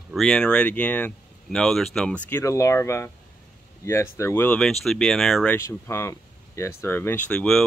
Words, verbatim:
Re-enter it again. No, there's no mosquito larvae. Yes, there will eventually be an aeration pump. Yes, there eventually will